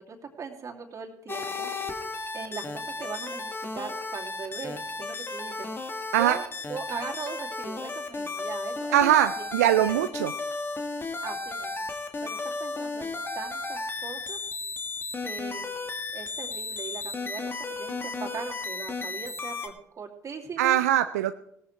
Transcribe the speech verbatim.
Tú estás pensando todo el tiempo en las cosas que vas a necesitar para el bebé, es lo que tú dices. Ajá. Yo, yo agarro dos vestidos, ya, eso. Ajá, y a lo mucho. Así es. Pero estás pensando en tantas cosas que es terrible. Y la cantidad de cosas que tienes que empacar, que la salida sea pues cortísima. Ajá, pero